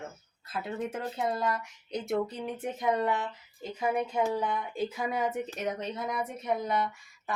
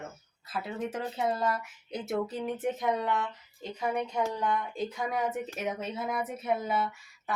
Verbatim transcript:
খাটের ভেতরে খেলনা, এই চৌকির নিচে খেলনা, এখানে খেলনা, এখানে আছে, এ দেখো এখানে আছে খেলনা।